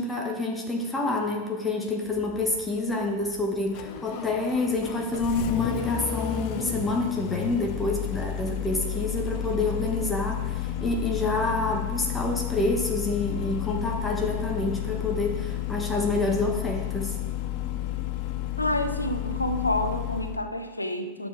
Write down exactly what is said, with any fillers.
pra, que a gente tem que falar, né? Porque a gente tem que fazer uma pesquisa ainda sobre hotéis, a gente pode fazer uma, uma ligação semana que vem, depois da, dessa pesquisa, para poder organizar e, e já buscar os preços e, e contatar diretamente para poder achar as melhores ofertas.